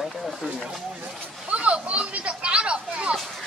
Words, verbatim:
不是，我们这嘎着。